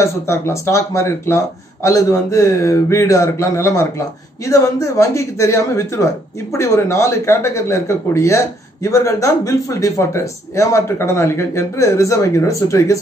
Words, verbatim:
சொத்தா இருக்கலாம், ஸ்டாக் மாதிரி இருக்கலாம், அல்லது வந்து வீடா இருக்கலாம், நிலமா இருக்கலாம். இதை வந்து வங்கிக்கு தெரியாம வித்துருவார். இப்படி ஒரு நாலு கேட்டகரியில் இருக்கக்கூடிய இவர்கள் தான் வில்ஃபுல் டிஃபால்டர்ஸ், ஏமாற்று கடனாளிகள் என்று ரிசர்வ் வங்கியினுடைய சுற்றறிக்கை